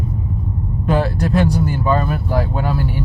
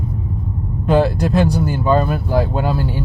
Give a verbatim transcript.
But it depends on the environment. Like when I'm in India,